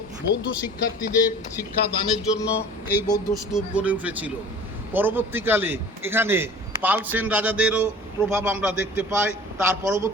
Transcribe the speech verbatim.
বৌদ্ধ শিক্ষার্থীদের শিক্ষাদানের জন্য এই বৌদ্ধ স্তূপ গড়ে উঠেছিল। পরবর্তীকালে এখানে পাল সেন রাজাদেরও প্রভাব আমরা দেখতে পাই। তার পরবর্তী